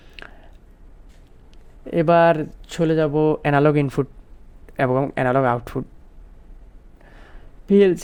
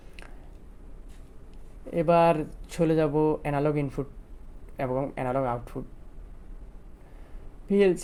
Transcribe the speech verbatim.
এবার চলে যাব অ্যানালগ ইনপুট এবং অ্যানালগ আউটপুট। পিএলসি